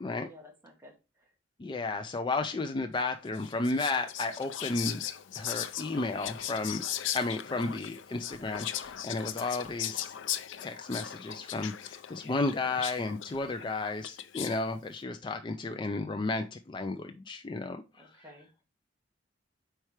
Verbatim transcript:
right? Yeah, that's not good. Yeah, so while she was in the bathroom, from that, I opened her email from, I mean, from the Instagram, and it was all these text messages from this one guy and two other guys, you know, that she was talking to in romantic language, you know. Okay.